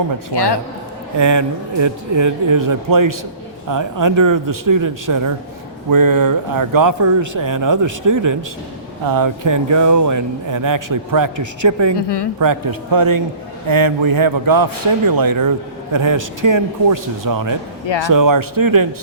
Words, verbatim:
Performance Lab. Yep. And it, it is a place uh, under the Student Center where our golfers and other students uh, can go and, and actually practice chipping, mm-hmm. practice putting, and we have a golf simulator that has ten courses on it. Yeah. So our students